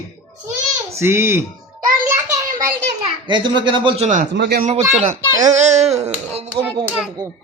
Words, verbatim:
C তোমরা কেন বলছো না? এই তোমরা কেন বলছো না? তোমরা কেন বলছো না?